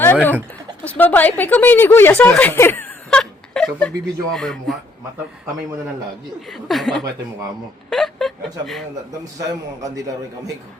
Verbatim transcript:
Ano? Mas babae pa yung kamay ni Kuya sa akin. So pag bibidyo ka ba yung mukha, mata, kamay mo na lang lagi. Mapapatay yung mukha mo. Kaya sabi nga, dami sasabi mo ang kandila rin kamay ko.